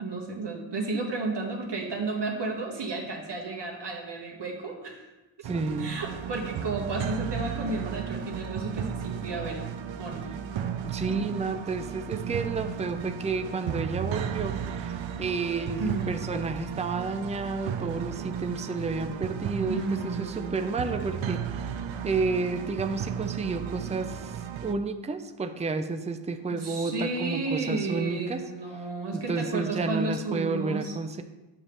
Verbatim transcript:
No sé, o sea, me sigo preguntando porque ahorita no me acuerdo si alcancé a llegar a ver el hueco, Sí, porque como pasó ese tema con mi hermana, yo al final no supe si sí fui a verlo o no. sí, no, entonces es que lo feo fue que cuando ella volvió, el personaje estaba dañado, todos los ítems se le habían perdido y pues eso es súper malo porque eh, digamos se consiguió cosas únicas, porque a veces este juego bota como cosas Sí, únicas, no, es que te entonces acuerdas ya no cuando las puede volver a estuvimos, conseguir.